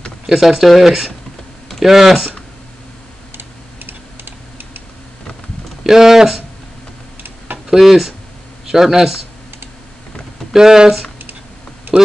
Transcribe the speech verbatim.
Yes, I have sticks. Yes. Yes. Please. Sharpness. Yes.